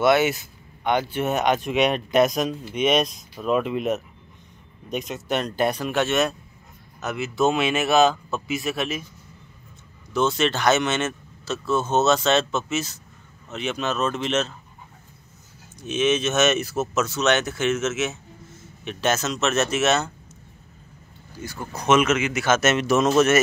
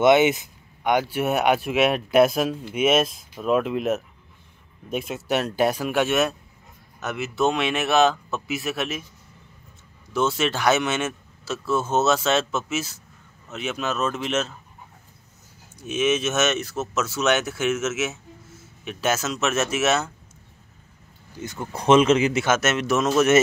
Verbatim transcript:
Guys आज जो है आ चुके हैं डैसन वी एस रॉटवीलर। देख सकते हैं डैसन का जो है अभी दो महीने का पप्पी से खाली दो से ढाई महीने तक होगा शायद पप्पीस। और ये अपना रॉटवीलर ये जो है इसको परसों लाए थे ख़रीद करके। ये डैसन प्रजाति का है। इसको खोल करके दिखाते हैं अभी दोनों को जो है